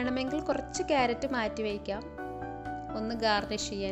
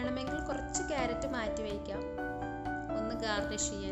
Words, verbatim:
വേണമെങ്കിൽ കുറച്ച് ക്യാരറ്റ് മാറ്റി വയ്ക്കാം ഒന്ന് ഗാർണിഷ് ചെയ്യാൻ.